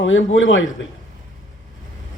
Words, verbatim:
സമയം പോലും ആയിരുന്നില്ല.